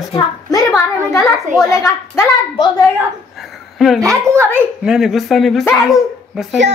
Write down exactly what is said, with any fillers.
मेरे बारे में गलत बोलेगा, गलत बोलेगा, फेंकूंगा भाई। नहीं नहीं गुस्सा नहीं, गुस्सा नहीं, गुस्सा